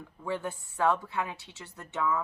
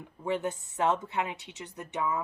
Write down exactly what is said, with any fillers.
where the sub kind of teaches the dom